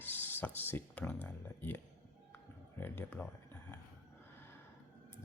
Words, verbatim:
ศักดิ์สิทธิ์พลังงานละเอียดเรียบร้อยนะฮะ